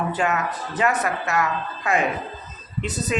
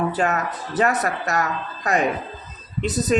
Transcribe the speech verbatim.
पहुंचा जा सकता है। इससे